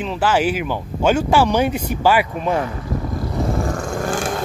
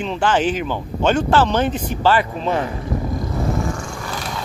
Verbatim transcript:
Não dá erro, irmão. Olha o tamanho desse barco, mano.